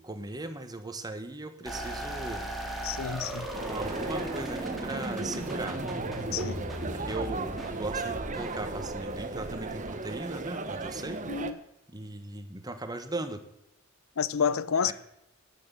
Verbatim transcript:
comer, mas eu vou sair e eu preciso Sim, sim. alguma coisa aqui pra segurar. Sim. Eu gosto de colocar a façanha ali, porque ela também tem proteína, né? Pelo que eu sei. E então acaba ajudando. Mas tu bota com as...